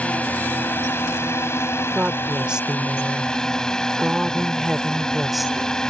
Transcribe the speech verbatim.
God bless thee, Mary. God in heaven bless thee.